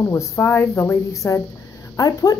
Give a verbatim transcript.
was five, the lady said, I put